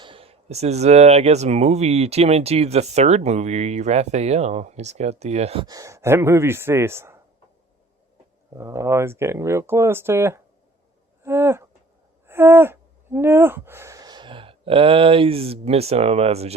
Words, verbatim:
This is, uh, I guess, a movie, T M N T, the third movie, Raphael. He's got the, uh, that movie face. Oh, he's getting real close to you. Ah, ah, no. Uh, he's missing on the last